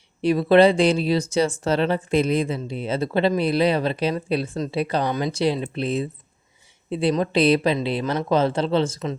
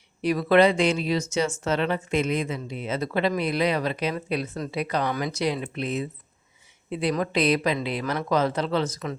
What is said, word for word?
ఇవి కూడా దేనికి యూజ్ చేస్తారో నాకు తెలియదండి. అది కూడా మీలో ఎవరికైనా తెలిసుంటే కామెంట్ చేయండి ప్లీజ్. ఇదేమో టేప్ అండి, మనం కొలతలు కొలుచుకుంటాం.